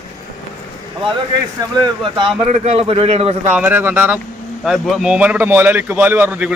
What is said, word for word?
അപ്പോൾ അതൊക്കെ നമ്മൾ താമര എടുക്കാനുള്ള പരിപാടിയാണ്. പക്ഷേ താമര കൊണ്ടാടം മൂമ്മനപ്പെട്ട മോലാലി ഇക്ബാൽ പറഞ്ഞിട്ട്